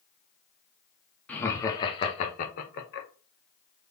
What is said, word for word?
(no speech)